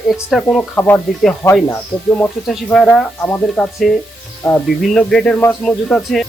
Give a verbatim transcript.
Extra কোনো খাবার দিতে হয় না। তো প্রিয় মৎস্য চাষী ভাইরা, আমাদের কাছে বিভিন্ন গ্রেডের মাছ মজুদ আছে।